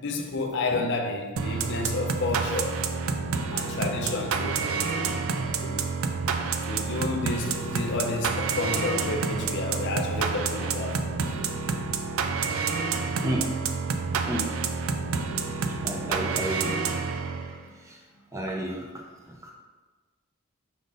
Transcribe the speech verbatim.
These people hide under the, the influence of culture and tradition to, to do this, this all these forms of rape which we are, we are actually talking about. Hmm. I, I, I, I